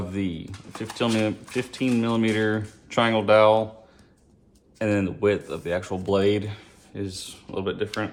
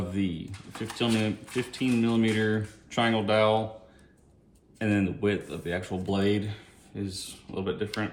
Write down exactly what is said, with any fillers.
the fifteen millimeter triangle dowel, and then the width of the actual blade is a little bit different.